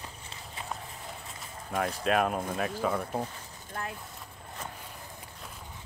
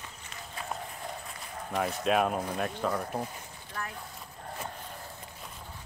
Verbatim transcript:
Nice. Down on the next article. Live.